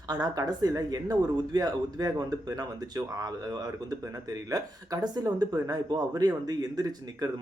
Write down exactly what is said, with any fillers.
ஆனால் கடைசியில் என்ன ஒரு உத்வே உத்வேகம் வந்து இப்போ வந்துச்சோ அவருக்கு வந்து இப்போ தெரியல. கடைசியில் வந்து இப்போ இப்போது அவரே வந்து எந்திரிச்சு நிற்கிறது